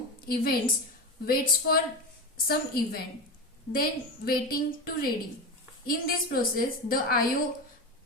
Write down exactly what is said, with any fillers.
events, waits for some event, then waiting to ready. In this process, the I O